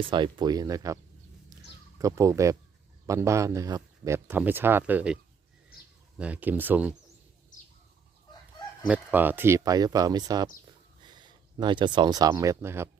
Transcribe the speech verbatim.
ใส่ปุ๋ยนะครับก็ปลูกแบบบ้านๆนะครับแบบธรรมชาติเลยนะกิมซุงเม็ดกว่าถี่ไปหรือเปล่าไม่ทราบน่าจะสองสามเม็ดนะครับ